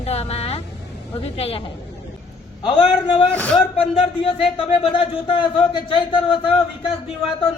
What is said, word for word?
અભિપ્રાય છે અવારનવાર દર પંદર દિવસે તમે બધા જોતા હશો કે ચૈતર વસાવા વિકાસની વાતો